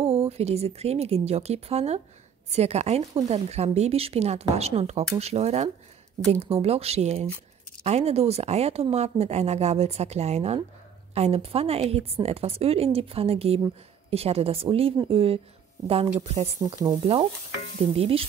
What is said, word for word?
Für diese cremige Gnocchi-Pfanne ca. hundert Gramm Babyspinat waschen und trockenschleudern, den Knoblauch schälen, eine Dose Eiertomaten mit einer Gabel zerkleinern, eine Pfanne erhitzen, etwas Öl in die Pfanne geben, ich hatte das Olivenöl, dann gepressten Knoblauch, den Babyspinat